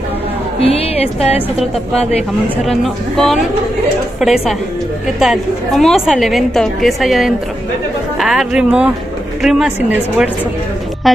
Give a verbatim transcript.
Y esta es otra tapa de jamón serrano con fresa. ¿Qué tal? Vamos al evento que es allá adentro. Ah, rimó. Rima sin esfuerzo.